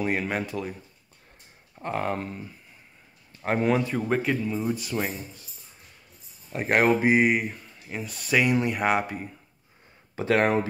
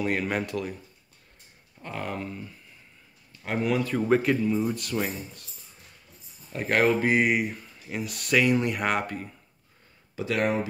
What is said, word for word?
and mentally. Um, I'm going through wicked mood swings. Like, I will be insanely happy, but then I will